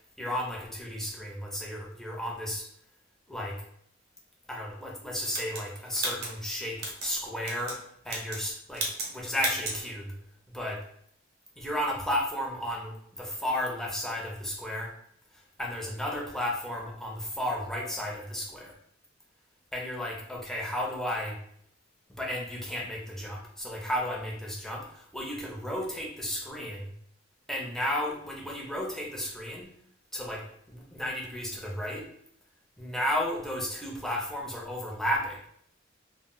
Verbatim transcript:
you're on like a two D screen. Let's say you're you're on this like, I don't know, let's, let's just say like a certain shaped square, and you're like, which is actually a cube, but you're on a platform on the far left side of the square, and there's another platform on the far right side of the square. And you're like, okay, how do I, but and you can't make the jump. So like, how do I make this jump? Well, you can rotate the screen, and now when you, when you rotate the screen to like ninety degrees to the right, now those two platforms are overlapping.